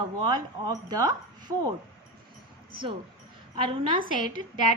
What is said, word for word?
wall of the fort. So Aruna said that